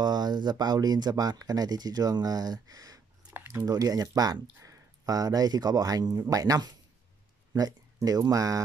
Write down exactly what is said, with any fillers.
Japaolin Japan. Cái này thì thị trường nội địa Nhật Bản. Và đây thì có bảo hành bảy năm. Đấy, nếu mà